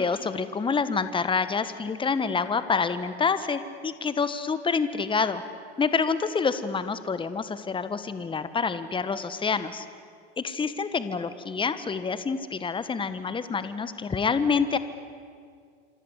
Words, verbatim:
video sobre cómo las mantarrayas filtran el agua para alimentarse y quedó súper intrigado. Me pregunto si los humanos podríamos hacer algo similar para limpiar los océanos. ¿Existen tecnologías o ideas inspiradas en animales marinos que realmente